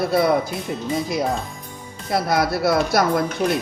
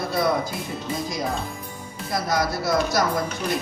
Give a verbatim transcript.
这个清水里面去啊，让它这个降温处理。